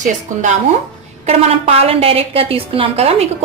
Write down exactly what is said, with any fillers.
చేసుకుందాము. ఇక్కడ మనం పాలను డైరెక్ట్ గా తీసుకున్నాం కదా, మీకు